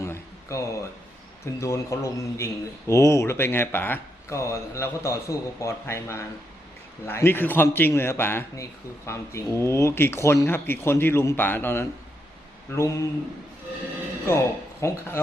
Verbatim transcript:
ก็คุณโดนเขาลุมยิงเลยโอ้แล้วเป็นไงป๋าก็เราก็ต่อสู้กับปลอดภัยมาหลายนี่คือความจริงเลยนะป๋านี่คือความจริงโอ้กี่คนครับกี่คนที่ลุมป๋าตอนนั้นลุมก็ของ